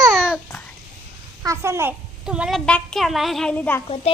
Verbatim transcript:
असं नाही, तुम्हाला बॅक कॅमेराने दाखवते.